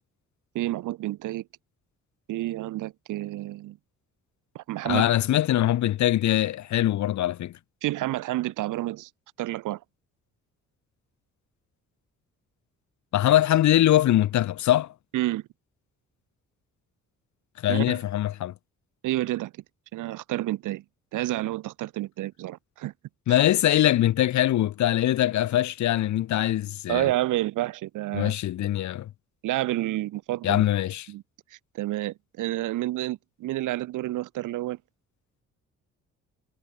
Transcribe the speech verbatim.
في محمود بنتايج، في عندك آه، محمد، انا سمعت ان محب انتاج ده حلو برضه على فكره. في محمد حمدي بتاع بيراميدز، اختار لك واحد. محمد حمدي ده اللي هو في المنتخب صح؟ امم خلينا في محمد حمدي. ايوه جدع كده، عشان انا اختار بنتايج. كنت هزعل لو انت اخترت بنتايج بصراحه. ما لسه قايل لك بنتاج حلو وبتاع، لقيتك قفشت يعني ان انت عايز اه يا آه، عم ما ينفعش ده. تمشي الدنيا. لاعب يا عم المفضل. ماشي. تمام. أنا- من مين اللي على الدور انه يختار الاول؟